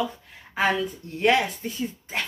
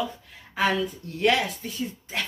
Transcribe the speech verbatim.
And yes, this is definitely